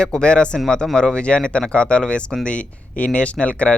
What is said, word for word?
కుబేరా సినిమాతో మరో విజయాన్ని తన ఖాతాలో వేసుకుంది ఈ నేషనల్ క్రష్.